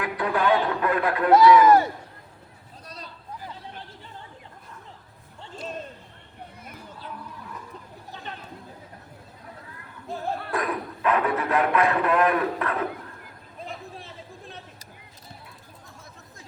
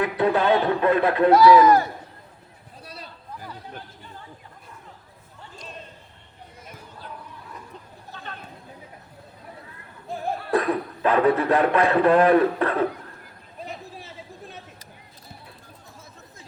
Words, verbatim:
মৃত্যুদায় ফুটবলটা খেলছেন পার্বতী তার পাশ বল